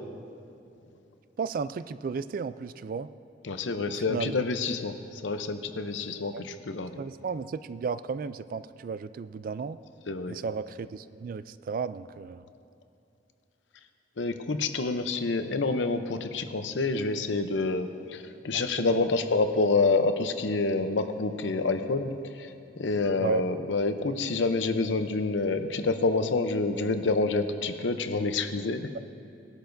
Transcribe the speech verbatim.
Je pense que c'est un truc qui peut rester en plus, tu vois. Ouais, c'est vrai, Au c'est un petit final. investissement. Ça reste un petit investissement que tu peux garder. Investissement, mais tu sais, tu le gardes quand même. C'est pas un truc que tu vas jeter au bout d'un an C'est et vrai. ça va créer des souvenirs, et cetera. Donc, euh, Bah, écoute, je te remercie énormément pour tes petits conseils. Je vais essayer de, de chercher davantage par rapport à, à tout ce qui est MacBook et iPhone. Et ouais. euh, bah, écoute, si jamais j'ai besoin d'une euh, petite information, je, je vais te déranger un tout petit peu, tu vas m'excuser.